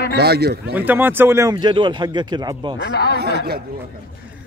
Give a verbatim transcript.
باقي لك. وانت ما تسوي لهم جدول حقك العباس؟ جدول